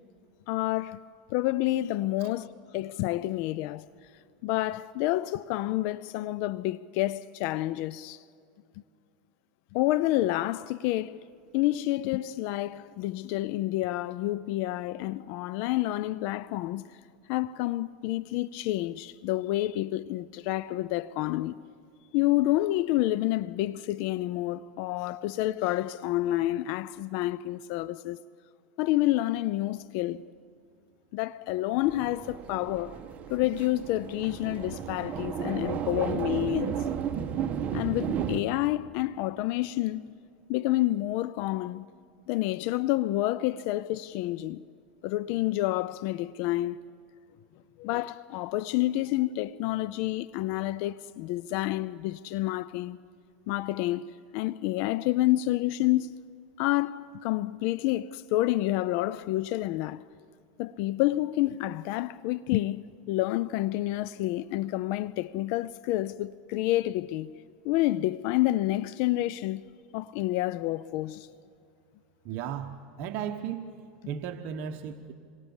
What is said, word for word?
are probably the most exciting areas, but they also come with some of the biggest challenges. Over the last decade, initiatives like Digital India, U P I, and online learning platforms have completely changed the way people interact with the economy. You don't need to live in a big city anymore or to sell products online, access banking services, or even learn a new skill. That alone has the power to reduce the regional disparities and empower millions. And with A I and automation becoming more common, the nature of the work itself is changing. Routine jobs may decline, but opportunities in technology, analytics, design, digital marketing, marketing and A I driven solutions are completely exploding. You have a lot of future in that. The people who can adapt quickly, learn continuously, and combine technical skills with creativity will define the next generation of India's workforce. Yeah, and I feel entrepreneurship